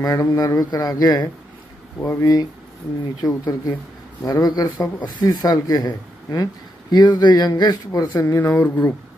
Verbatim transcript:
Madam Narvekar आगे है, वो अभी नीचे उतर के, नार्वेकर सब अस्सी साल के हैं। He is the youngest person in our group.